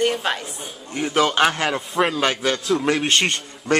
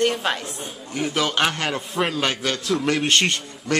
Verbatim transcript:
the advice. You know, I had a friend like that too. Maybe she, maybe.